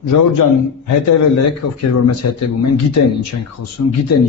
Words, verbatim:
Ժողովուրդ ջան, հետևել եք, ովքեր որ մեզ հետևում են, գիտեն ինչ ենք խոսում, գիտեն